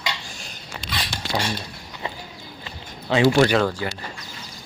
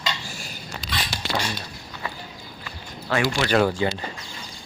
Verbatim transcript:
અહીં ઉપર ચડવા ગયા